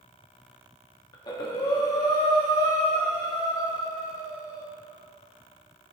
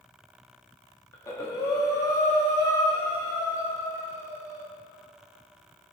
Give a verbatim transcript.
(no speech)